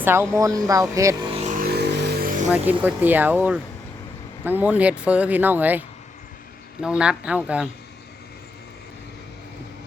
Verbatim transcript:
สาวมนเบาเพชรมากินก๋วยเตี๋ยวนังมุนเห็ดเฟอพี่น้องเอ้ยน้องนัดเท่ากัน